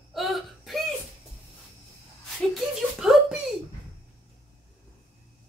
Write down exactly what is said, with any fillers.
Uh, please! I gave you puppy!